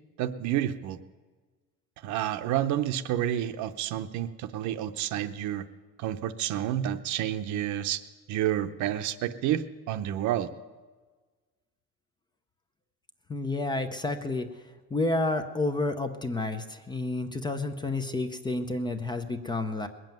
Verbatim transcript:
That beautiful. Uh, random discovery of something totally outside your comfort zone that changes your perspective on the world. Yeah, exactly. We are over optimized. In two thousand twenty-six, the internet has become like